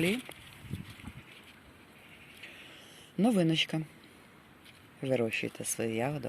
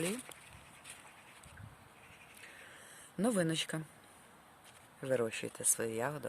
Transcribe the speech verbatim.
Новиночка. Вирощуйте свою ягоду.